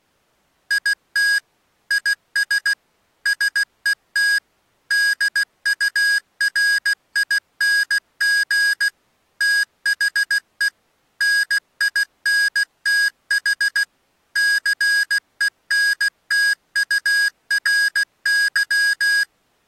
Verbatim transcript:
(no speech)